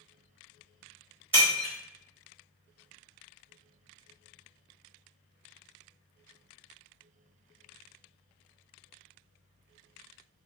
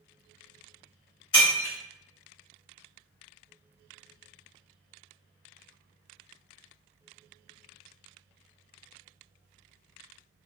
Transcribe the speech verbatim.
(no speech)